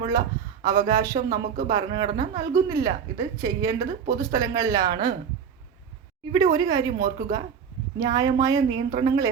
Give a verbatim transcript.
ഉള്ള അവകാശം നമുക്ക് ഭരണഘടന നൽകുന്നില്ല. ഇത് ചെയ്യേണ്ടത് പൊതുസ്ഥലങ്ങളിലാണ്. ഇവിടെ ഒരു കാര്യം ഓർക്കുക, ന്യായമായ നിയന്ത്രണങ്ങൾ